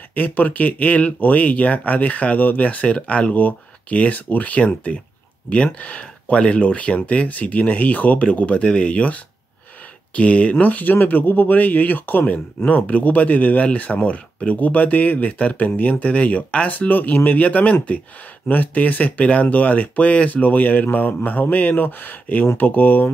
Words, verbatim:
es porque él o ella ha dejado de hacer algo que es urgente. Bien, ¿cuál es lo urgente? Si tienes hijos, preocúpate de ellos. Que no es que yo me preocupo por ellos, ellos comen. No, preocúpate de darles amor. Preocúpate de estar pendiente de ellos. Hazlo inmediatamente. No estés esperando a después, lo voy a ver más, más o menos, eh, un poco...